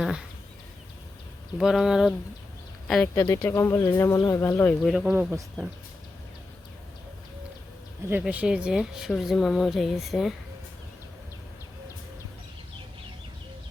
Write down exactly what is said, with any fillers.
বরং আরও আরেকটা দুইটা কম্বল নিলে মনে হয় ভালো হইব, এরকম অবস্থা। এর পাশে যে সূর্য মামা উঠে গেছে।